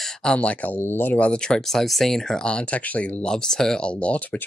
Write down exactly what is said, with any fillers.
Unlike a lot of other tropes I've seen, her aunt actually loves her a lot, which